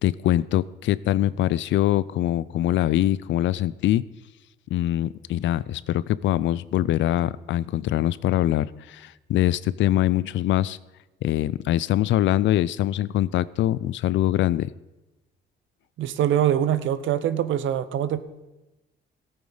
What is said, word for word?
Te cuento qué tal me pareció, cómo, cómo la vi, cómo la sentí. Mm, y nada, espero que podamos volver a, a encontrarnos para hablar de este tema y muchos más. Eh, ahí estamos hablando y ahí estamos en contacto. Un saludo grande. Listo, Leo, de una, quedo, quedo atento, pues acabamos de